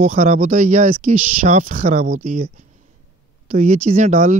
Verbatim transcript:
वो ख़राब होता है या इसकी शाफ्ट ख़राब होती है। तो ये चीज़ें डाल